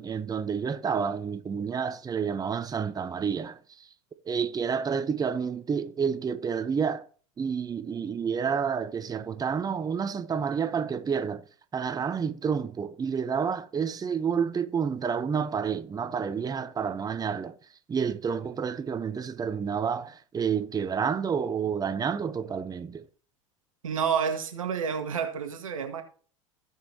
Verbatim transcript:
en donde yo estaba, en mi comunidad, se le llamaban Santa María, eh, que era prácticamente el que perdía y, y, y era que se apostaban, no, una Santa María para el que pierda. Agarrabas el trompo y le dabas ese golpe contra una pared, una pared vieja para no dañarla. Y el trompo prácticamente se terminaba eh, quebrando o dañando totalmente. No, ese sí no lo llegué a jugar, pero eso se veía más.